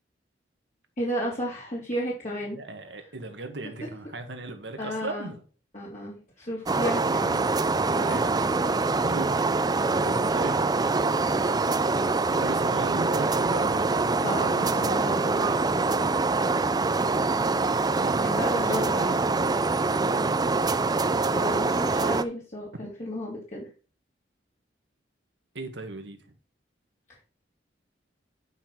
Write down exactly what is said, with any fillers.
ايه ده؟ اه صح، في واحد كمان. آه، ايه ده بجد؟ يعني انت كان حاجة تانية اللي في بالك اه اصلا؟ اه اه شوف، في واحد كمان. ماشي. طيب. طيب سؤال. بحبها بالمرة عامة. هو مش قوي، بس هو كان فيلم هابط كده. ايه طيب قوليلي.